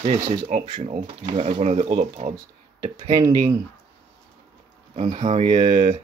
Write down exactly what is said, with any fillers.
This is optional. You don't have one of the other pods, depending on how you